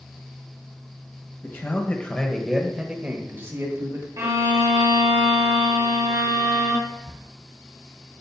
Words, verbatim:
The child had tried again and again to see it through the door.